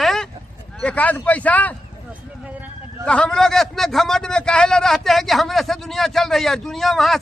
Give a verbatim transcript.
एक आध पैसा। तो हम लोग इतने घमंड में काहे ला रहते हैं कि हमरे से दुनिया चल रही है। दुनिया वहाँ